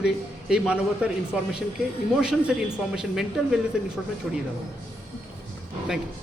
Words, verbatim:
এই মানবতার ইনফরমেশনকে ইমোশনসের information mental ওয়েলনেসের information ছড়িয়ে দেওয়া। Thank you.